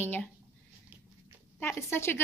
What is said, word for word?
That is such a good